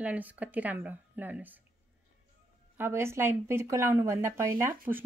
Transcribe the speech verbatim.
ल हेर्नुहोस् कति राम्रो। ल हेर्नुहोस् अब यसलाई बिर्को लाउनु भन्दा पहिला पुस्नु